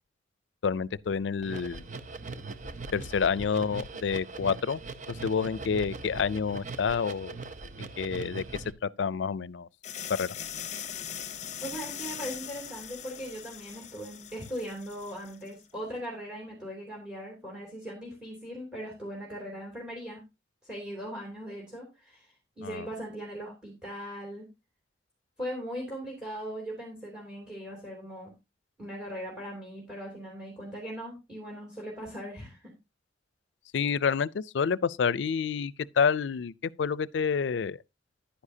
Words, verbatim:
Actualmente estoy en el tercer año de cuatro. No sé vos en qué, qué año estás o en qué- de qué se trata más o menos tu carrera. Pues sabes que me parece interesante porque yo también estuve estudiando antes otra carrera y me tuve que cambiar. Fue una decisión difícil, pero estuve en la carrera de enfermería. Seguí dos años, de hecho. Hice mi Ah, pasantía en el hospital. Fue muy complicado. Yo pensé también que iba a ser como una carrera para mí, pero al final me di cuenta que no. Y bueno, suele pasar. sí, realmente suele pasar. ¿Y qué tal? ¿Qué fue lo que te